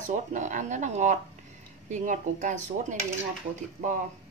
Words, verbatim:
sốt nó ăn rất là ngọt. Vì ngọt của cà sốt này vì ngọt của thịt bò.